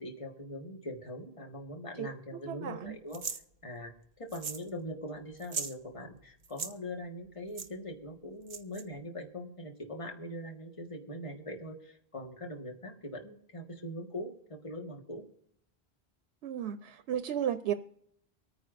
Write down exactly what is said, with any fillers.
đi theo cái hướng truyền thống và mong muốn bạn Chính làm theo cái xác hướng như bạn. vậy, đúng không? À, thế còn những đồng nghiệp của bạn thì sao? Đồng nghiệp của bạn có đưa ra những cái chiến dịch nó cũng mới mẻ như vậy không? Hay là chỉ có bạn mới đưa ra những chiến dịch mới mẻ như vậy thôi, còn các đồng nghiệp khác thì vẫn theo cái xu hướng cũ, theo cái lối mòn cũ? Ừm, nói chung là, kiểu